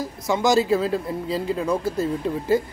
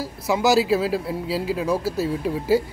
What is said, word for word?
சம்பாதிக்க வேண்டும் என்கின்ற நோக்கத்தை விட்டுவிட்டு